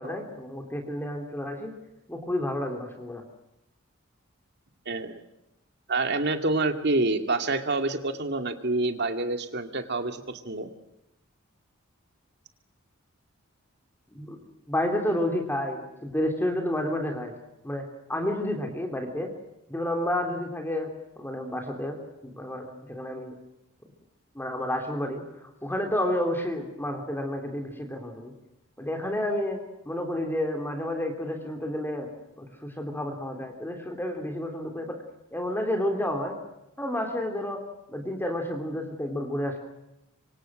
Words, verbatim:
যায় তো মোটিভেশন নিয়ে আমি চলে আসি এবং খুবই ভালো লাগে ভার্সনগুলো। হ্যাঁ, আর এমনি তোমার কি বাসায় খাওয়া বেশি পছন্দ নাকি বাইরের রেস্টুরেন্টে খাওয়া বেশি পছন্দ? বাড়িতে তো রোজই খাই, কিন্তু রেস্টুরেন্টে তো মাঝে মাঝে খাই। মানে আমি যদি থাকি বাড়িতে, যেমন আম্মা যদি থাকে মানে বাসাতে, আমার যেখানে আমি মানে আমার আসল বাড়ি, ওখানে তো আমি অবশ্যই মার হাতে রান্না খেতে বেশি প্রেফার করি। বাট এখানে আমি মনে করি যে মাঝে মাঝে একটু রেস্টুরেন্টে গেলে একটু সুস্বাদু খাবার খাওয়া যায়, রেস্টুরেন্টে আমি বেশি পছন্দ করি। বাট এমন না যে রোজ যাওয়া হয়, হ্যাঁ, মাসে ধরো বা তিন চার মাসে বন্ধুদের সাথে একবার ঘুরে আসি।